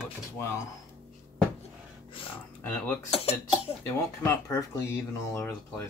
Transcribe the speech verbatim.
look as well. So, and it looks, it, it won't come out perfectly even all over the place.